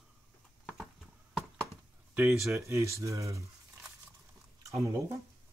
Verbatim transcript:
Deze is de analoge.